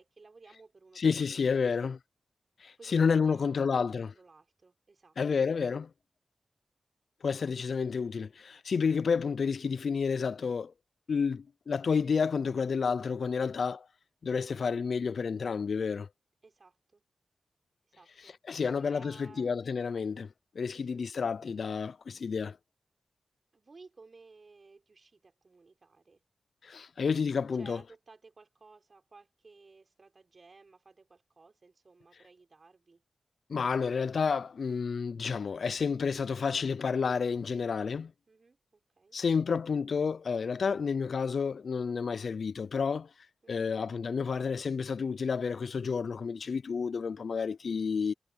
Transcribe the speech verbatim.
è che lavoriamo per un Sì, sì, sì, è obiettivo. vero. Quindi Sì, non non è è l'uno che contro siamo l'uno l'altro. contro l'altro. È Esatto. vero, è vero. Può essere decisamente utile. Sì, perché poi appunto rischi di finire, esatto, l la tua idea contro quella dell'altro, quando in realtà dovreste fare il meglio per entrambi, è vero. Esatto, esatto. Eh sì, è una bella Ma prospettiva da tenere a mente. Rischi di distrarti da quest'idea. voi come riuscite a comunicare? E io ti dico Cioè, appunto adottate qualcosa, qualche stratagemma, fate qualcosa insomma per aiutarvi? ma allora in realtà, mhmm, diciamo è sempre stato facile parlare in generale, Mh-mh, okay. sempre appunto ehm, in realtà nel mio caso non è mai servito, però, ehm, Okay. appunto al mio partner è sempre stato utile avere questo giorno, come dicevi tu, dove un po' magari ti